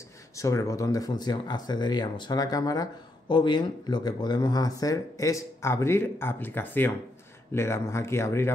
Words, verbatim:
sobre el botón de función accederíamos a la cámara, o bien lo que podemos hacer es abrir aplicación. Le damos aquí a abrir